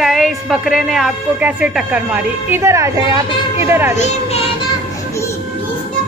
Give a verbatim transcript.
इस बकरे ने आपको कैसे टक्कर मारी। इधर आ जाए आप, इधर आ जाए।